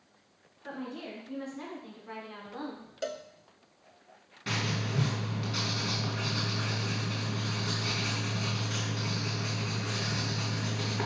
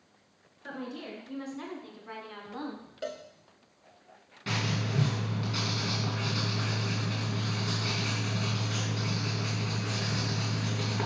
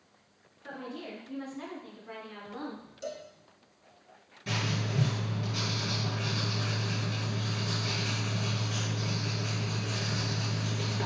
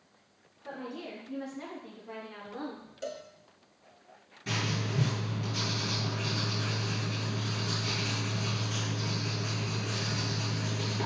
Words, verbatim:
But my dear, you must never think of riding out alone.